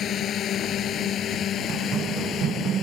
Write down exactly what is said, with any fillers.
(no speech)